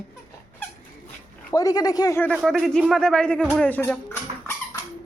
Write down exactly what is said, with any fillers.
ওইদিকে দেখে এসো, দেখো ওদিকে জিম্মাদের বাড়ি থেকে ঘুরে এসো, যাও।